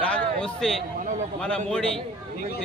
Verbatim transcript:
వస్తే మన మోడీ